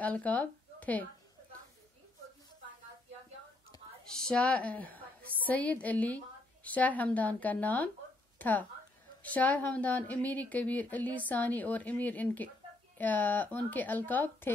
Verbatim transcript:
अलकाब थे। शाह सैयद अली शाह हमदान का नाम था। शाह हमदान अमीर कबीर अली सानी और अमीर इनके आ, उनके अलकाब थे।